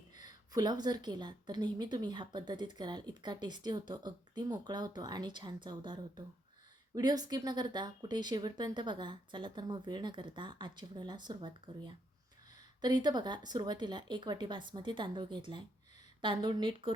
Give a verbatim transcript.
पुलाव जर केला तर नेहमी तुम्ही ह्या पद्धतीत कराल, इतका टेस्टी होतो, अगदी मोकळा होतो आणि छान चवदार होतो. व्हिडिओ स्किप न करता कुठेही शेवटपर्यंत बघा. चला तर मग वेळ न करता आजच्या व्हिडिओला सुरुवात करूया. तर इथं बघा, सुरुवातीला एक वाटी बासमती तांदूळ घेतला आहे. तांदूळ नीट करून